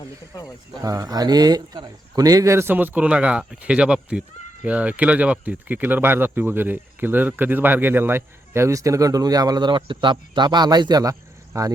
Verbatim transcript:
हा आणि कुणीही गैरसमज करू नका ह्याच्या बाबतीत, किलरच्या बाबतीत, की किलर बाहेर जातोय वगैरे. किलर कधीच बाहेर गेलेला नाही. त्यावेळेस त्यानं कंट्रोल म्हणजे आम्हाला जरा वाटतं ताप ताप आलाय त्याला.